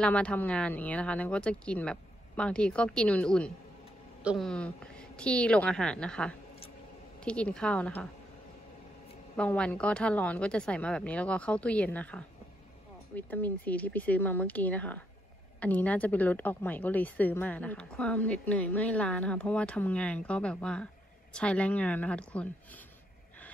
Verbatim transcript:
เรามาทำงานอย่างเงี้ยนะคะนั่นก็จะกินแบบบางทีก็กินอุ่นๆตรงที่โรงอาหารนะคะที่กินข้าวนะคะบางวันก็ถ้าร้อนก็จะใส่มาแบบนี้แล้วก็เข้าตู้เย็นนะคะวิตามินซีที่ไปซื้อมาเมื่อกี้นะคะอันนี้น่าจะเป็นรสออกใหม่ก็เลยซื้อมานะคะความเหน็ดเหนื่อยเมื่อยล้านะคะเพราะว่าทำงานก็แบบว่าใช้แรงงานนะคะทุกคน